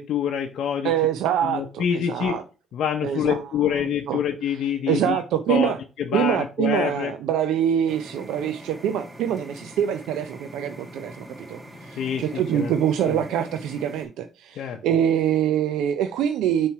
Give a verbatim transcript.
lettura, i codici Esatto, fisici esa vanno su letture esatto, addirittura di di di di esatto. Prima codice, prima bar, prima Q R. bravissimo, bravissi cioè prima prima non esisteva il telefono per pagare col telefono, capito? Sì, Cioè sì, tu tu dovevo c'erano usare la carta fisicamente. Certo. Ehm, e quindi